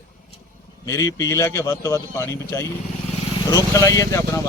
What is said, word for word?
ਮੇਰੀ ਅਪੀਲ ਹੈ ਕਿ ਵੱਧ ਤੋਂ ਵੱਧ ਪਾਣੀ ਬਚਾਈਏ, ਰੁੱਖ ਲਾਈਏ ਤੇ ਆਪਣਾ